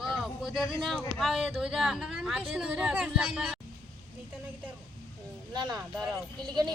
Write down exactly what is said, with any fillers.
না না দাঁড়াও।